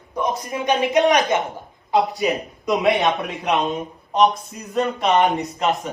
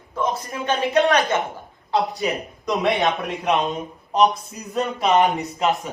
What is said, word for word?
तो ऑक्सीजन का निकलना क्या होगा? अपचयन। तो मैं यहां पर लिख रहा हूं ऑक्सीजन का निष्कासन।